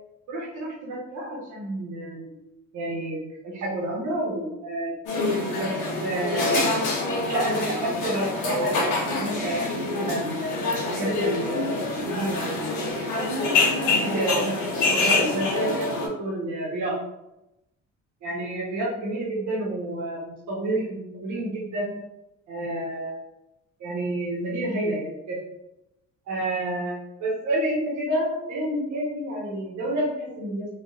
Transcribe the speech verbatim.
رُحت رُحت مكة علشان يعني الحج والعمرة وكانت الرياض. يعني الرياض جميلة جدًا ومتطورين متطورين جدًا. آآ يعني مدينة هايلة يعني بجد. آآ بس قُل لي أنت كده، إيه ال إيه يعني دولة بتحس إن الناس